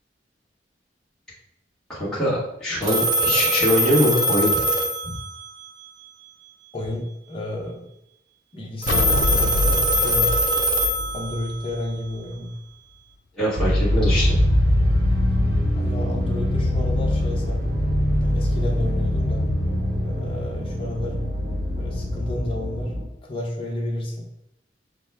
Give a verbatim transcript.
Kanka şu an hiç şey oynuyor mu oyun? Oyun e, bilgisayarda yok. Android'de herhangi bir oyun mu? Ya fark etmez işte. Ya Android'de şu aralar şey sardım. Yani eskiden de oynuyordum da. E, şu aralar böyle sıkıldığım zamanlar Clash Royale bilirsin.